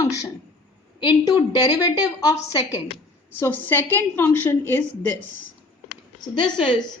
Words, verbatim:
function into derivative of second. So second function is this. So this is